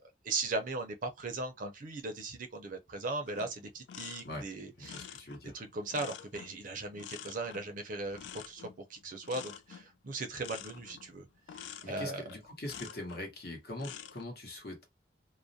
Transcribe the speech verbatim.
Et si jamais on n'est pas présent quand lui, il a décidé qu'on devait être présent, beh, là, c'est des petites piques, Ouais, des je vois ce que tu veux des dire. trucs comme ça, alors que, beh, il a jamais été présent, il a jamais fait ré quoi que ce soit pour qui que ce soit, donc nous, c'est très malvenu, si tu veux. Mais qu'est-ce que Heu du coup, qu'est-ce que tu aimerais qu'il y ait comment comment tu souhaites